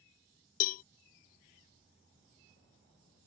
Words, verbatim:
(no speech)